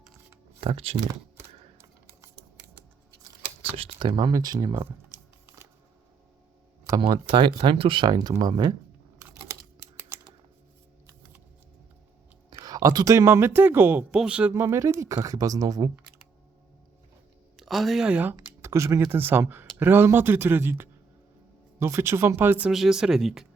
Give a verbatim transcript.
Tak czy nie? Coś tutaj mamy, czy nie mamy? Tam time to shine tu mamy. A tutaj mamy tego! Boże, mamy Redika chyba znowu. Ale jaja. Tylko żeby nie ten sam. Real Madrid Redik. No wyczuwam palcem, że jest Redik.